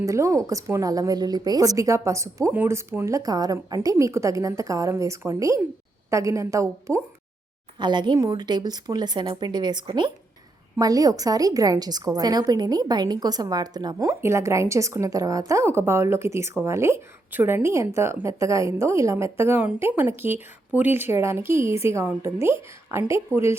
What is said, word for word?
ఇందులో ఒక స్పూన్ అల్లం వెల్లుల్లి పేస్ట్, కొద్దిగా పసుపు, మూడు స్పూన్ల కారం, అంటే మీకు తగినంత కారం వేసుకోండి, తగినంత ఉప్పు, అలాగే మూడు టేబుల్ స్పూన్ల శనగపిండి వేసుకొని మళ్ళీ ఒకసారి గ్రైండ్ చేసుకోవాలి. శనగపిండిని బైండింగ్ కోసం వాడుతున్నాము. ఇలా గ్రైండ్ చేసుకున్న తర్వాత ఒక బౌల్లోకి తీసుకోవాలి. చూడండి ఎంత మెత్తగా అయిందో. ఇలా మెత్తగా ఉంటే మనకి పూరీలు చేయడానికి ఈజీగా ఉంటుంది. అంటే పూరీలు